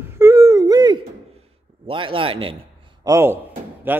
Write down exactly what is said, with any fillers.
Woo-wee! White lightning. Oh, that's